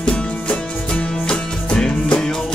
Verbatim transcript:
In the old